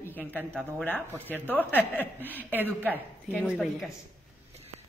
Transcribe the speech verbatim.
Y qué encantadora, por cierto, educar. Sí, ¿Qué nos platicas?